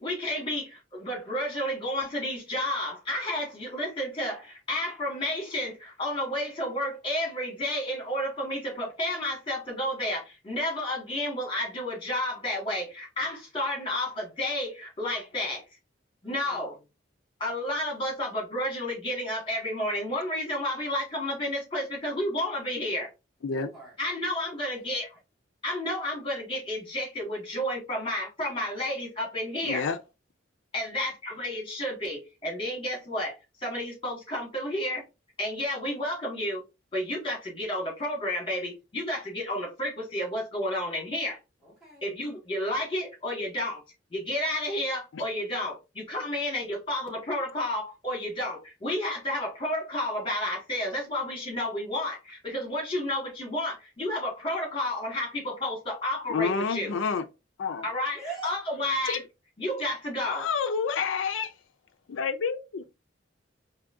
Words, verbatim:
We can't be begrudgingly going to these jobs. I had to listen to affirmations on the way to work every day in order for me to prepare myself to go there. Never again will I do a job that way. I'm starting off a day like that. No. A lot of us are begrudgingly getting up every morning. One reason why we like coming up in this place because we want to be here. Yeah. I know I'm going to get I know I'm going to get injected with joy from my from my ladies up in here. Yeah. And that's the way it should be. And then guess what? Some of these folks come through here, and yeah, we welcome you, but you got to get on the program, baby. You got to get on the frequency of what's going on in here. Okay. If you, you like it or you don't. You get out of here or you don't. You come in and you follow the protocol or you don't. We have to have a protocol about ourselves. That's why we should know what we want. Because once you know what you want, you have a protocol on how people are supposed to operate mm-hmm. with you. All right? Otherwise, you got to go. Oh, wait. Baby.